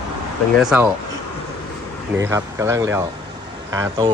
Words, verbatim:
เป็นไงเศร้านี่ครับกำลังเลี้ยวหาตรง